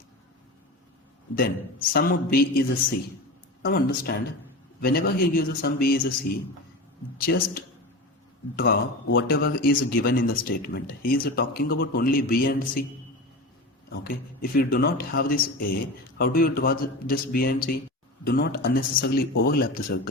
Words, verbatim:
then sum of B is a C. Now understand, whenever he gives a sum B is a C, just draw whatever is given in the statement. He is talking about only B and C. Okay, if you do not have this A, how do you draw this B and C? Do not unnecessarily overlap the circle.